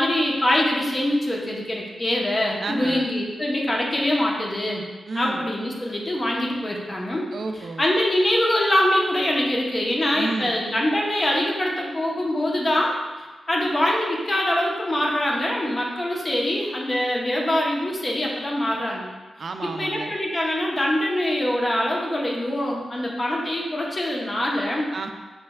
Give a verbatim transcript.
மாரி காய்கறி சேமிச்சு வைக்கிறதுக்கு எனக்கு தேவ. ஆஹா. முள்ளங்கி இப்ப இப்படி கிடைக்கவே மாட்டுது. ம். அப்படின்னு சொல்லிட்டு வாங்கிட்டு போயிருக்காங்க. ஓஹோ! அந்த நினைவுகள் எல்லாமே கூட எனக்கு இருக்கு. ஏன்னா, இப்ப ம். தண்டனை அதிகப்படுத்த போகும்போது தான், அது வாங்கி விக்காத அளவுக்கு மாறுறாங்க. மக்களும் சரி, அந்த வியாபாரிகளும் சரி அப்பதான் மாறுறாங்க. ஆமா, இப்ப என்ன ஆமாங்க. பண்ணிட்டாங்கன்னா, தண்டனையோட அளவுகளையும், அந்த பணத்தையும் குறைச்சதுனால ஆ.